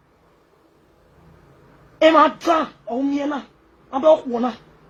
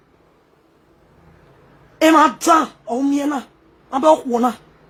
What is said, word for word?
哎妈，这后面了，俺不要活了。